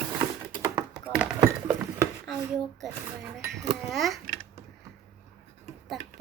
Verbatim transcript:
ก็เอาโยเกิร์ตมานะคะตักไป